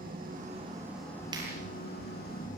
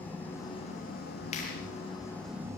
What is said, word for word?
(no speech)